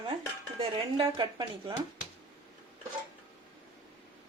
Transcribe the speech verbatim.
நம்ம இதை ரெண்டாக கட் பண்ணிக்கலாம்.